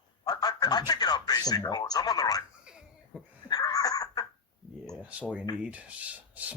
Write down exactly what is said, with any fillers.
I, I, I pick it up basic chords. I'm on the right. Yeah, that's all you need. S